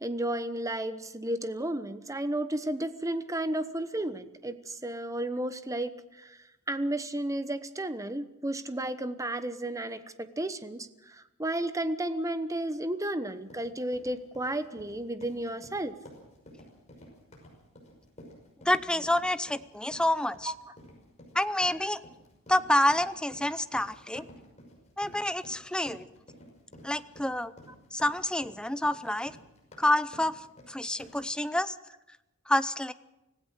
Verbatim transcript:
enjoying life's little moments, I notice a different kind of fulfillment. It's uh, almost like ambition is external, pushed by comparison and expectations, while contentment is internal, cultivated quietly within yourself. That resonates with me so much. And maybe the balance isn't static, maybe it's fluid. Like uh, some seasons of life call for push- pushing us, hustling,